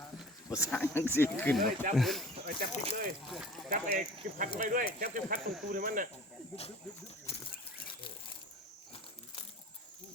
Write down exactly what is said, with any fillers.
ภาษายังสีขึ้นจับจับพลิกเลยจับเอกเก็บขัดไปด้วยจับเก็บขัดตูตูให้มันน่ะ